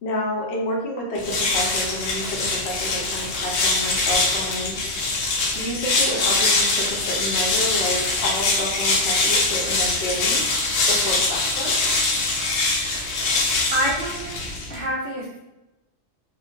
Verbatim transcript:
Now, in working with, like, the professors and when you said the professors are kind of testing on cell phones, do you think it would help if you took a certain measure, like all cell phones have to be a certain, like, day before class starts? I wouldn't have the